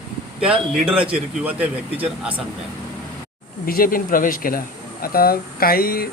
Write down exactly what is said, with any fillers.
त्या लिडराचेर किंवा त्या व्यक्तीचेर आसात काय. बीजेपीन प्रवेश केला. आता काही